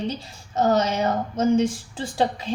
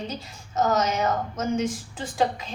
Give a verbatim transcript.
ಇಲ್ಲಿ ಒಂದಿಷ್ಟು ಸ್ಟಕ್